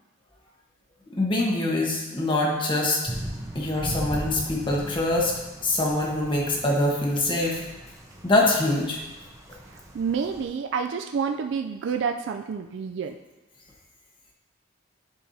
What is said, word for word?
Being you is not just you're someone's people trust, someone who makes other feel safe. That's huge. Maybe I just want to be good at something real.